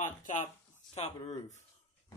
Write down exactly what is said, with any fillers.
on top top of the roof.